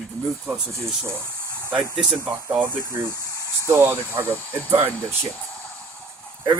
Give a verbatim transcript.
We can move closer to the shore. They disembarked all of the crew, stole all the cargo, and burned the ship. Every